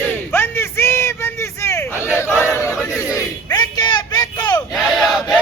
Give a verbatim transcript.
ಬಂಧಿಸಿ ಬಂಧಿಸಿ